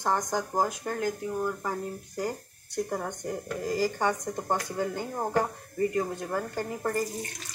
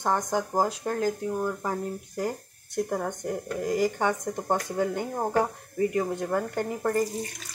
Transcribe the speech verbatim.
साथ साथ वॉश कर लेती हूँ और पानी से अच्छी तरह से, एक हाथ से तो पॉसिबल नहीं होगा, वीडियो मुझे बंद करनी पड़ेगी।